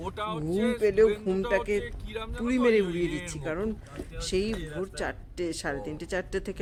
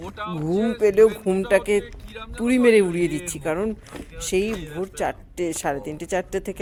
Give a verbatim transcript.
ঘুম পেলেও ঘুমটাকে তুড়ি মেরে উড়িয়ে দিচ্ছি, কারণ সেই ভোর চারটে সাড়ে তিনটে চারটে থেকে